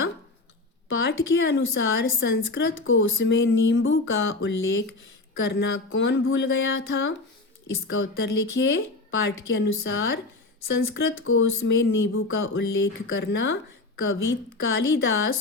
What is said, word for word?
पाठ के अनुसार संस्कृत कोश में नींबू का उल्लेख करना कौन भूल गया था? इसका उत्तर लिखिए। पाठ के अनुसार संस्कृत कोश में नींबू का उल्लेख करना कवि कालिदास